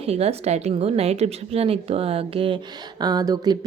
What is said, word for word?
ಈಗ starting night reception ಇತ್ತು, ಹಾಗೆ ಅದು ಕ್ಲಿಪ್